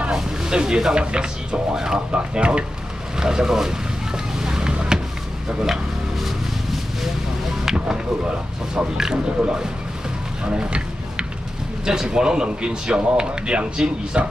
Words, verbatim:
对不起，但我比较西装的哈，嗱，聽好，嚟這個，這個嚟，安尼好個啦，粗糙啲，這個來，安尼，這情況攏兩斤上哦，兩斤以上。